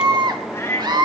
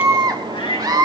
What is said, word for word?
(no speech)